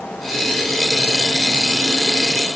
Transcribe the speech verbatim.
(no speech)